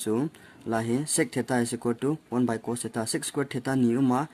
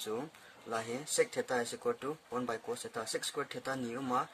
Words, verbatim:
so lahi sec theta is equal to one by cos theta six square theta ni uma